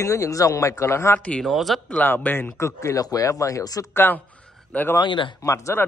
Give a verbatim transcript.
Những dòng mạch Class H thì nó rất là bền, cực kỳ là khỏe và hiệu suất cao. Đấy các bác như này, mặt rất là